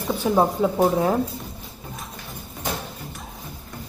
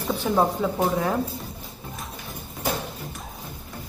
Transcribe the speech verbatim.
Description பாக்ஸில் போடுறேன்.